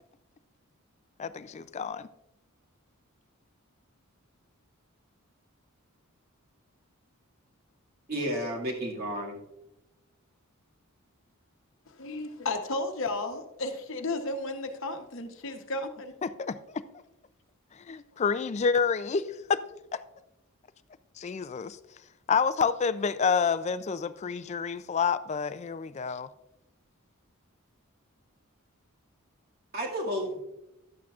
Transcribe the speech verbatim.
I think she's gone. Yeah, Mickey gone. I told y'all, if she doesn't win the comp, then she's gone. Pre-jury. Jesus. I was hoping uh, Vince was a pre-jury flop, but here we go. I know